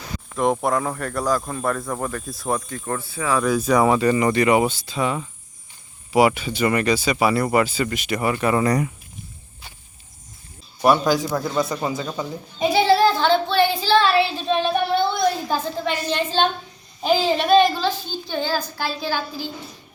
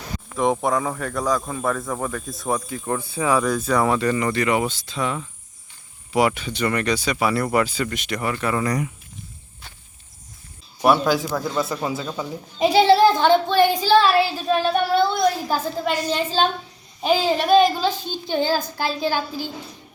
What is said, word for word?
তো পড়ানো হয়ে গেল, এখন বাড়ি যাব, দেখি সোয়াদ কি করছে। আর এই যে আমাদের নদীর অবস্থা, পট জমে গেছে, পানিও বাড়ছে বৃষ্টি হওয়ার কারণে। কোন ফাইসি পাখির বাচ্চা কোন জায়গা পারলি? এইটা লাগা ঝড়ে পড়ে গিয়েছিল, আর এই দুটো লাগা আমরা ওই ওই গাছের তো বাইরে নিয়ে আসলাম। এই লাগা এগুলো শীত হয়ে আছে, কালকে রাত্রি